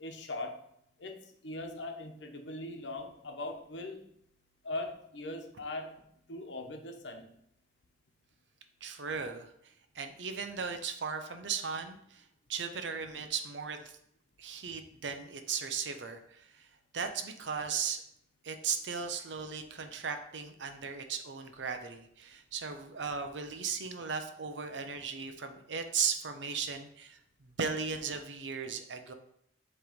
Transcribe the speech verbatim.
is short, its years are incredibly long, about twelve Earth years are to orbit the Sun. True. And even though it's far from the sun, Jupiter emits more th- heat than its receiver. That's because it's still slowly contracting under its own gravity. So, uh, releasing leftover energy from its formation billions of years ago.